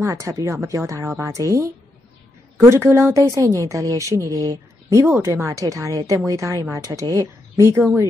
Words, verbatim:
မှထပ်ပြီးတော့မပြောတာတော့ပါစေဂုတကူလုံးတိတ်ဆိတ်ငြိမ်သက်လျက်ရှိနေတဲ့မိဖို့အတွင်းမှာထည့်ထားတဲ့တက်မွေးသားတွေမှာထွက်တဲ့မိကုန်းငွေ